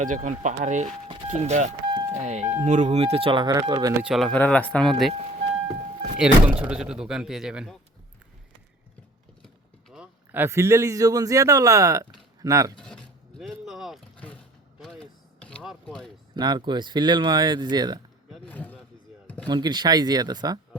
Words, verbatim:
যখন পাহাড়ে কিংবা মরুভূমিতে চলাফেরা করবেন, ওই চলাফেরার রাস্তার মধ্যে এরকম ছোট ছোট দোকান পেয়ে যাবেন। আর ফিল্ডালি যৌবন জিয়াদা ওলা নার নার কোয়েস ফিল্ডাল মা জিয়াদা ممكن شاي زيادة صح؟